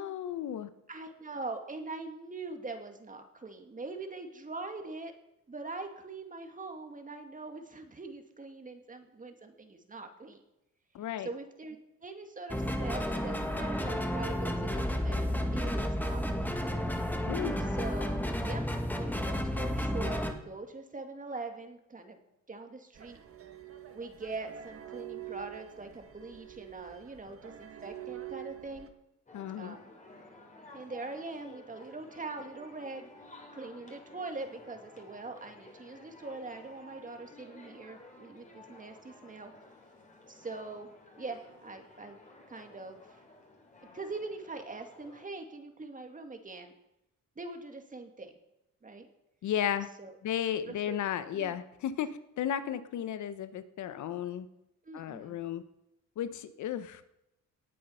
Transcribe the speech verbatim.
Oh. I know, and I knew that was not clean. Maybe they dried it, but I clean my home and I know when something is clean and some when something is not clean. So Right. if there's any sort of smell that I was able to detect, it was not clean. So, yep, long story short, we go to Seven Eleven, kind of down the street. We get some cleaning products like a bleach and a, you know, disinfectant kind of thing. Uh-huh. Um, and there I am with a little towel, little rag, cleaning the toilet because I said, well, I need to use this toilet. I don't want my daughter sitting here with, with this nasty smell. So yeah, I I kind of, because even if I asked them, hey, can you clean my room again? They would do the same thing, right? Yeah, So they they're prefer, not yeah. yeah. They're not gonna clean it as if it's their own, uh, Mm-mm. room, which ugh.